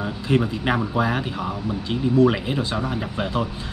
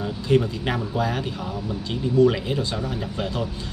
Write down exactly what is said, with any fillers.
khi mà Việt Nam mình qua thì họ mình chỉ đi mua lẻ rồi sau đó họ nhập về thôi.